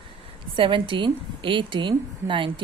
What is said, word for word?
seventeen, eighteen, nineteen.